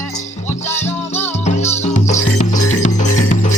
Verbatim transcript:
(no speech)